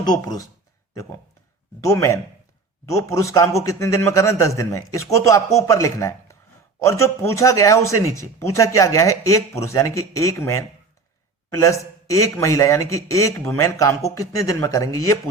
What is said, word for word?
दो पुरुष, देखो दो मैन, दो पुरुष काम को कितने दिन में कर रहे हैं? दस दिन में। इसको तो आपको ऊपर लिखना है और जो पूछा गया है उसे नीचे। पूछा क्या गया है? एक पुरुष यानी कि एक मैन प्लस एक महिला यानी कि एक वुमेन काम को कितने दिन में करेंगे, ये